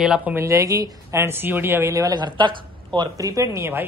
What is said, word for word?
Cell आपको मिल जाएगी and COD available है घर तक और प्रीपेड नहीं है भाई।